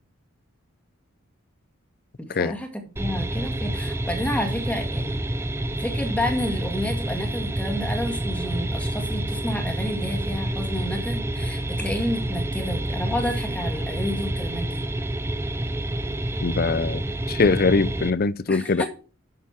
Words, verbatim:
اوكي. بصراحة كانت كده في. بعدين على فكرة يعني، فكرة بقى ان الأغنية تبقى نكد والكلام ده، أنا مش من الأشخاص اللي بتسمع الأغاني اللي هي فيها حزن ونكد. بتلاقيني متنكدة وكده. أنا بقعد أضحك على الأغاني دي والكلمات دي. ده شيء غريب ان بنت تقول كده.